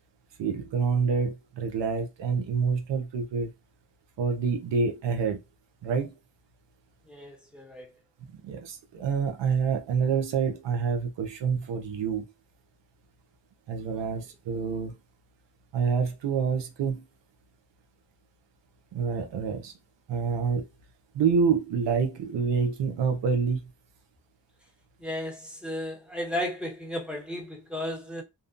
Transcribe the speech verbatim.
feel grounded, relaxed, and emotional prepared for the day ahead. Right? Yes, you're right. Yes. Uh, I have another side. I have a question for you as well Okay. as uh, I have to ask. Uh, right, right. Uh, do you like waking up early? Yes, uh, I like waking up early because uh,